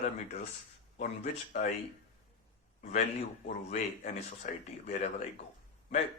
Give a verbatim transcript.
parameters on which I value or weigh any society wherever I go. मैं